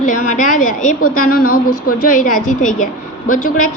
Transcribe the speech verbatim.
લેવા માટે આવ્યા. એ પોતાનો નવો ભૂસકો જોઈ રાજી થઈ ગયા. બચુકડા